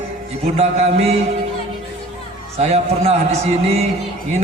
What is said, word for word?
Ibunda kami, saya pernah di sini